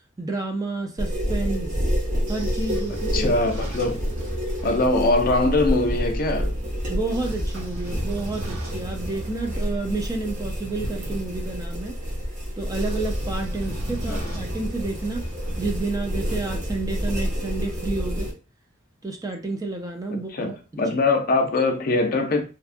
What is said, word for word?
Drama, suspense, हर चीज़ अच्छा मतलब मतलब मतलब ऑलराउंडर मूवी है क्या? बहुत अच्छी मूवी है, बहुत अच्छी है। आप देखना, मिशन इम्पॉसिबल करके मूवी का नाम है। तो अलग अलग पार्ट हैं उसके, तो आप स्टार्टिंग से देखना। जिस दिन आप, जैसे आज संडे था, नेक्स्ट संडे फ्री हो गए तो स्टार्टिंग से लगाना। अच्छा बहुत अच्छी। मतलब आप थिएटर पे